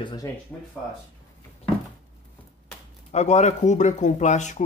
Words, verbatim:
Beleza, gente, muito fácil. Agora cubra com plástico